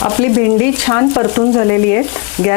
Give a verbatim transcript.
आपली भेंडी छान परतून झालेली आहे.